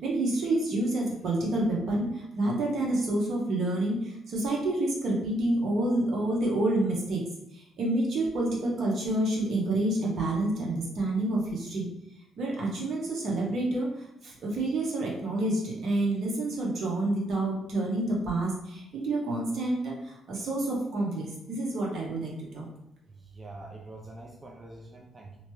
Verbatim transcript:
When history is used as a political weapon rather than a source of learning, society risks repeating all, all the old mistakes. A mature political culture should encourage a balanced understanding of history, where achievements are celebrated, f- failures are acknowledged, and lessons are drawn without turning the past into a constant uh, source of conflicts. This is what I would like to talk. Yeah, it was a nice conversation. Thank you.